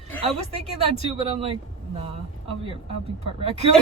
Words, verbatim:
I was thinking that too, but I'm like, nah, I'll be I'll be part raccoon.